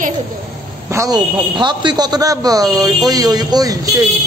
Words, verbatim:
ভাবো ভাব তুই কতটা ওই ওই ওই সেই